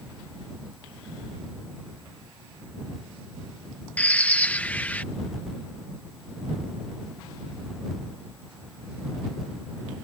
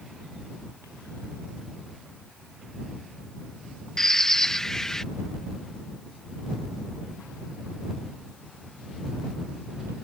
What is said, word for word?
(no speech)